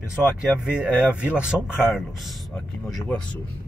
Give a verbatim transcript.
Pessoal, aqui é a, é a Vila São Carlos, aqui em Mogi Guaçu.